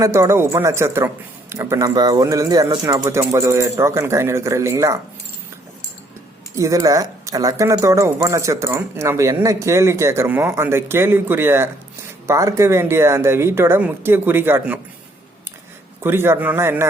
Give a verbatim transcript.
லக்னத்தோட உப நட்சத்திரம். இப்போ நம்ம ஒன்றுலேருந்து இரநூத்தி நாற்பத்தி ஒன்பது டோக்கன் காயின் எடுக்கிறோம் இல்லைங்களா? இதில் லக்னத்தோட உப நட்சத்திரம் நம்ம என்ன கேள்வி கேட்குறோமோ அந்த கேள்விக்குரிய பார்க்க வேண்டிய அந்த வீட்டோட முக்கிய குறி காட்டணும். குறி காட்டணும்னா என்ன